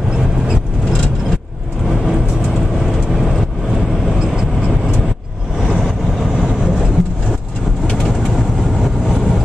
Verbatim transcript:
(no speech)